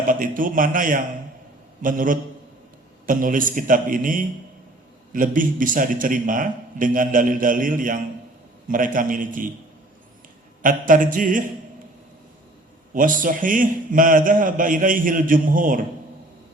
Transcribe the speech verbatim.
pendapat itu mana yang menurut penulis kitab ini lebih bisa diterima dengan dalil-dalil yang mereka miliki. At-tarjih was-sahih ma dhahaba ilaihi al-jumhur